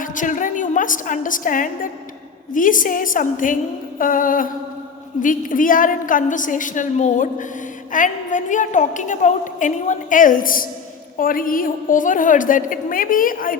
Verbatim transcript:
children, you must understand that we say something, uh, we, we are in conversational mode, and when we are talking about anyone else, or he overheard that, it may be, it